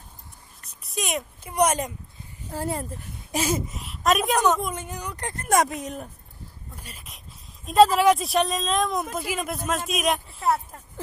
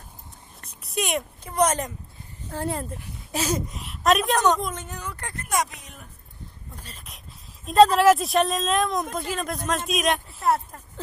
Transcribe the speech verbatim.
Sì, che vuole? No, niente. Arriviamo... Non cacca la pilla. Ma perché? Intanto ragazzi ci alleniamo un pochino per smaltire.